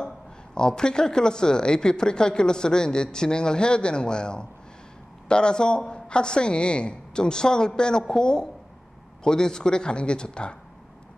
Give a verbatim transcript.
어, 프리칼큘러스, 에이피 프리칼큘러스를 이제 진행을 해야 되는 거예요. 따라서 학생이 좀 수학을 빼놓고 보딩스쿨에 가는 게 좋다.